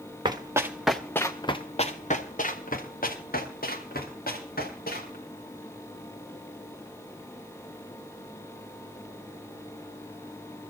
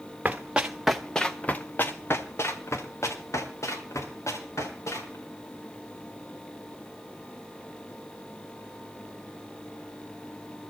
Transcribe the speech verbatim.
(no speech)